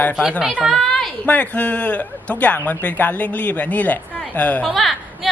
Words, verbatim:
คิดไม่ได้ไม่คือทุกอย่างมันเป็นการเร่งรีบแบบนี้แหละเออเพราะว่า